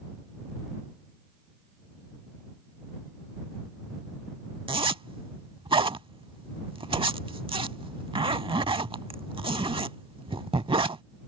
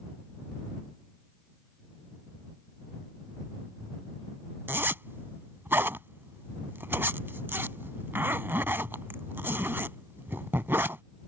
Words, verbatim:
(no speech)